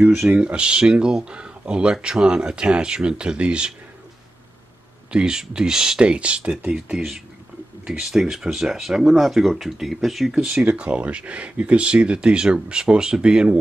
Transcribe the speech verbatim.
using a single electron attachment to these these these states that these these these things possess. And we don't have to go too deep, but you can see the colors. You can see that these are supposed to be in